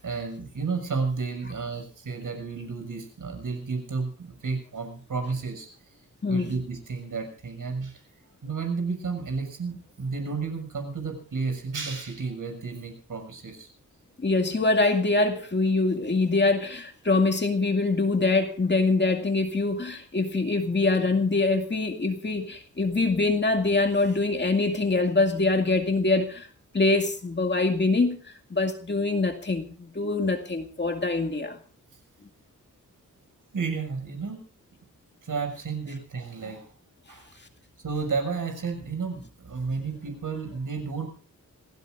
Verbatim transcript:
And you know, some they'll uh, say that we'll do this, uh, they'll give the fake prom- promises, we'll do this thing, that thing. And you know, when they become election, they don't even come to the place, you know, the city where they make promises. Yes, you are right. They are you. They are promising we will do that. Then that thing. If you, if we- if we are run there, if we, if we, if we win, na, they are not doing anything else. But they are getting their place by winning, but doing nothing. Do nothing for the India. Yeah, you know, so I've seen this thing like, so that why I said, you know, uh, many people they don't